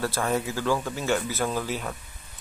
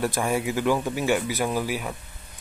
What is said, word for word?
ada cahaya gitu doang tapi nggak bisa ngelihat.